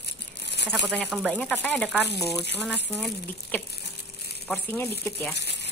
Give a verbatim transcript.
Pas aku tanya ke mbaknya katanya ada karbo, cuma nasinya dikit, porsinya dikit ya.